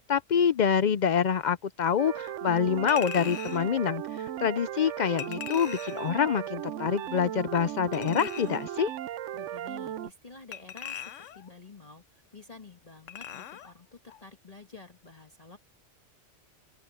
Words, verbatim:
Tapi dari daerah aku tahu Bali mau dari teman Minang. Tradisi kayak gitu bikin orang makin tertarik belajar bahasa daerah tidak sih? Begini, istilah daerah seperti Balimau bisa nih banget bikin orang tuh tertarik belajar bahasa